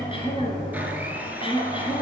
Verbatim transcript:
two, two, two.